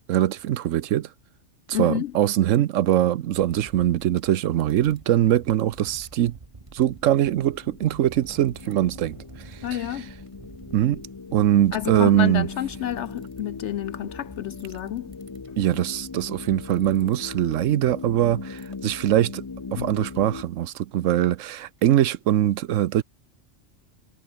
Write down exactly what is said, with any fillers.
relativ introvertiert. Zwar Mhm. außen hin, aber so an sich, wenn man mit denen tatsächlich auch mal redet, dann merkt man auch, dass die so gar nicht intro introvertiert sind, wie man es denkt. Ah ja. Mhm. Und Also kommt man dann ähm, schon schnell auch mit denen in Kontakt, würdest du sagen? ja, das, das auf jeden Fall. Man muss leider aber sich vielleicht auf andere Sprachen ausdrücken, weil Englisch und äh, Deutsch